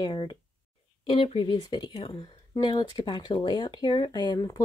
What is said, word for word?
aired in a previous video. Now let's get back to the layout here. I am